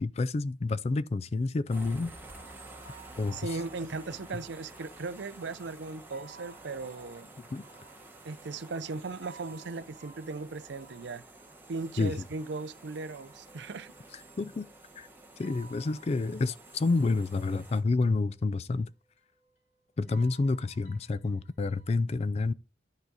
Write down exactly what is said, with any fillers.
Y pues es bastante conciencia también. O Sí, pues, me encanta su canción. es- Creo, creo que voy a sonar como un poser, pero ujú, este, su canción fam- más famosa es la que siempre tengo presente ya. Pinches sí, gringos culeros. sí, pues es que es, son buenos, la verdad. A mí igual me gustan bastante. Pero también son de ocasión, o sea, como que de repente dan ganas.